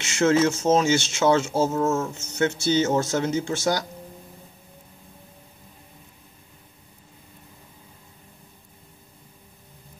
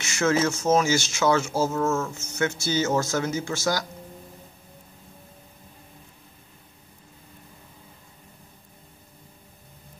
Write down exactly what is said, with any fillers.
sure your phone is charged over fifty or seventy percent.